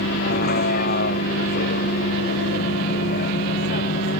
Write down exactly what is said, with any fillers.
(no speech)